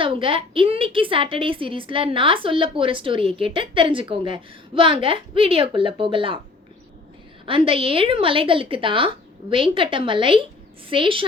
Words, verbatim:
அவங்க இன்னைக்கு சாட்டர்டே சீரீஸ்ல நான் சொல்ல போற ஸ்டோரியை கேட்டு தெரிஞ்சுக்கோங்க. வாங்க வீடியோக்குள்ள போகலாம். அந்த ஏழு மலைகளுக்கு தான் வெங்கடமலை, சேஷ